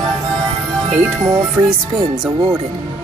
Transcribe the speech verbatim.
Eight more free spins awarded.